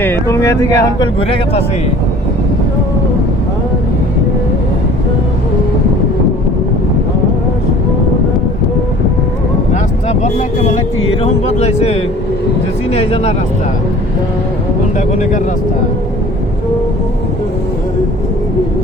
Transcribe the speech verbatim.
তুলমিয়া থেকে এখন করে ঘুরে গেছে রাস্তা বদলাইতে মানে কি এরকম বদলাইছে যে চিনে জানা রাস্তা কোনটা কোনকার রাস্তা